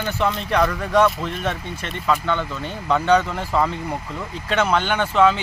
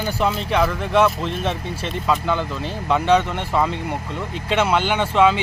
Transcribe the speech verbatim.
స్వామికి అరుదుగా పూజలు జరిపించేది పట్నాలతోని, బండారుతోనే స్వామికి మొక్కులు. ఇక్కడ మల్లన్న స్వామి